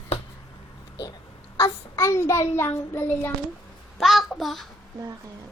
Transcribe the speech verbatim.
As, andal lang, dali lang. Pa ako ba? Bakit?